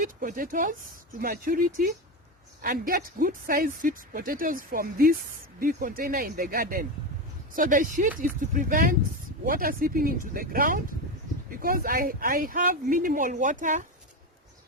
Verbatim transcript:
sweet potatoes to maturity and get good sized sweet potatoes from this big container in the garden. So the sheet is to prevent water seeping into the ground, because I, I have minimal water